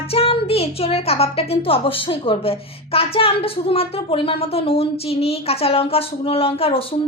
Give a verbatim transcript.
কাঁচা আম দিয়ে এঁচোড়ের কাবাবটা কিন্তু অবশ্যই করবে। কাঁচা আমটা শুধুমাত্র পরিমাণ মতো নুন, চিনি, কাঁচা লঙ্কা, শুকনো লঙ্কা, রসুন